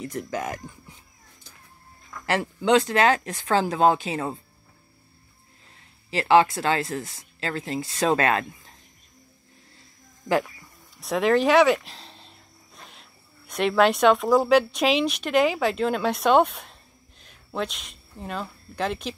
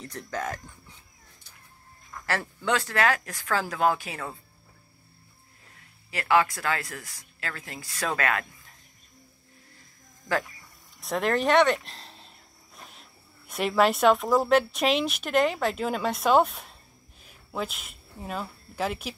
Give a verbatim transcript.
needs it bad. And most of that is from the volcano. It oxidizes everything so bad. But, so there you have it. Saved myself a little bit of change today by doing it myself. Which, you know, got to keep